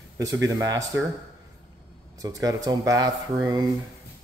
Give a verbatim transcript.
This would be the master. So it's got its own bathroom,